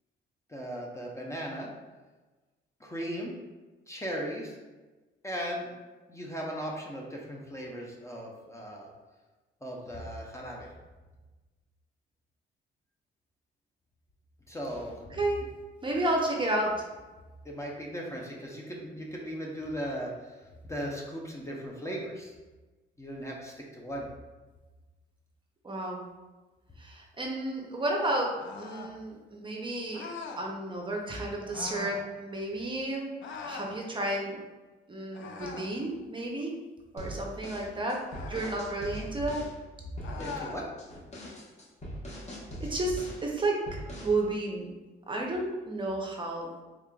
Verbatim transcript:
the, the banana, cream, cherries, and you have an option of different flavors of, uh, of the jarabe. So okay, maybe I'll check it out. It might be different because you could you could even do the the scoops in different flavors. You don't have to stick to one. Wow. And what about mm, maybe another kind of dessert? Maybe have you tried mm, pudding, maybe, or something like that? You're not really into that. Into what? It's just it's like pudding. I don't know how.